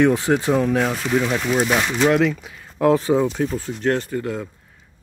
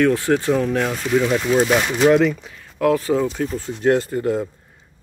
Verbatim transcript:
wheel sits on now, so we don't have to worry about the rubbing. Also, people suggested uh,